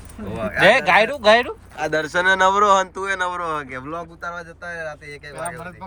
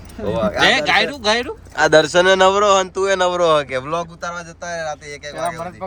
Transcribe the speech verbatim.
ગાયડું ગાયડું આ દર્શન નવરો હન તું એ નવરો કે બ્લોગ ઉતારવા જતા રાતે એક એક વાગે